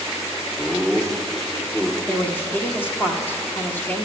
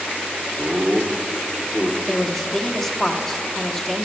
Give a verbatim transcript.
They were just sitting in a spot on a strange